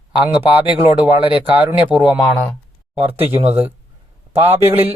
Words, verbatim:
അങ്ങ് പാപികളോട് വളരെ കാരുണ്യപൂർവമാണ് വർത്തിക്കുന്നത്. പാപികളിൽ